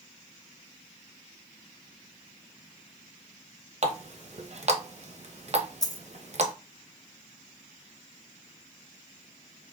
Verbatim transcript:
(no speech)